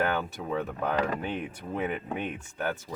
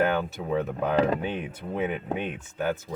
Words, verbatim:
down to where the buyer needs. When it meets, that's where